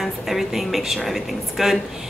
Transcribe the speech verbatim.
everything, make sure everything's good.